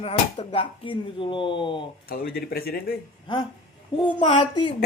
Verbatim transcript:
harus tegakin gitu loh. Kalau lu jadi presiden tuh, hah? Uh mati.